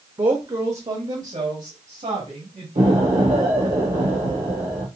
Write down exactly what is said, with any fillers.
Both girls found themselves sobbing in